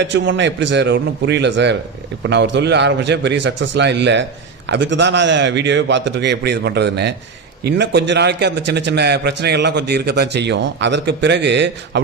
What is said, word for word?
அச்சீவ்மெண்ட்னா எப்படி சார்? ஒன்றும் புரியல சார். இப்போ நான் ஒரு தொழில் ஆரம்பித்தேன், பெரிய சக்ஸஸ்லாம் இல்லை, அதுக்கு தான் நான் வீடியோவே பார்த்துட்ருக்கேன் எப்படி இது பண்ணுறதுன்னு. இன்னும் கொஞ்ச நாளைக்கு அந்த சின்ன சின்ன பிரச்சனைகள்லாம் கொஞ்சம் இருக்கத்தான் செய்யும். அதற்கு பிறகு